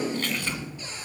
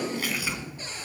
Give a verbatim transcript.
(no speech)